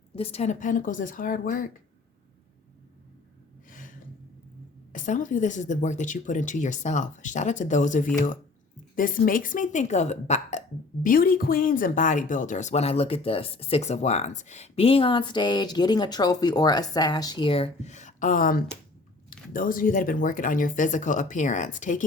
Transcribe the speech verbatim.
This Ten of Pentacles is hard work. Some of you, this is the work that you put into yourself. Shout out to those of you. This makes me think of beauty queens and bodybuilders when I look at this Six of Wands. Being on stage, getting a trophy or a sash here. Um, those of you that have been working on your physical appearance, taking